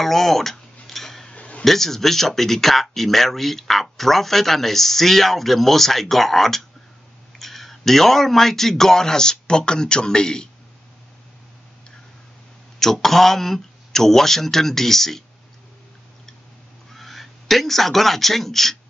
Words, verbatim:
Lord. This is Bishop Idika Imeri, a prophet and a seer of the Most High God. The Almighty God has spoken to me to come to Washington, D C Things are going to change